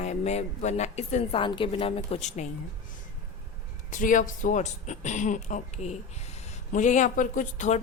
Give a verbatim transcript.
है, मैं बना इस इंसान के बिना मैं कुछ नहीं हूँ। Three of swords. ओके, मुझे यहाँ पर कुछ थॉट